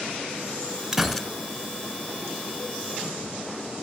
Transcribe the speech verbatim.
(no speech)